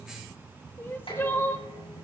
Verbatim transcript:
Please don't.